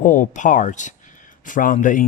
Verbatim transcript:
all parts from the